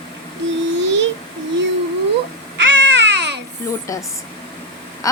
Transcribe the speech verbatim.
T U S. Lotus.